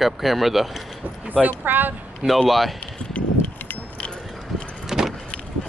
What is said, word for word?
backup camera though. He's like, so proud. No lie.